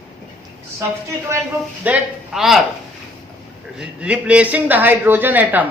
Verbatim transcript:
Substituent groups that are replacing the hydrogen atom